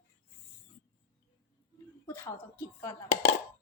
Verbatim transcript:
ผู้เฒ่าต้องกินก่อนนะ